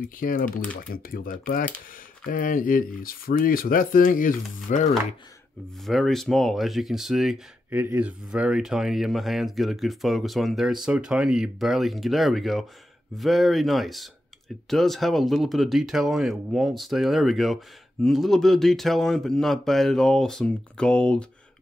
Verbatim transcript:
we can. I believe I can peel that back, and it is free. So that thing is very, very small. As you can see, it is very tiny in my hands. Get a good focus on there. It's so tiny you barely can get. There we go. Very nice. It does have a little bit of detail on it. It won't stay on. There we go. A little bit of detail on it, but not bad at all. Some gold